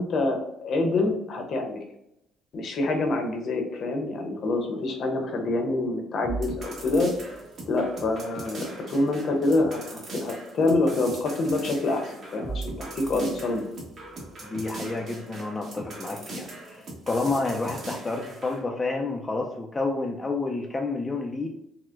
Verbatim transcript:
أنت قادر هتعمل، مش في حاجة معجزاك، فاهم؟ يعني خلاص ما فيش حاجة مخلّياني متعجز أو كده، لأ ف فطول ما أنت كده هت هتعمل وهتبقى مخطط بقى بشكل أحسن، فاهم؟ عشان تحقيق أرض صلبة. دي حقيقة جدًا وأنا أتّفق معاك فيها. طالما الواحد تحت أرض صلبة فاهم، خلاص وكوّن أول كام مليون ليه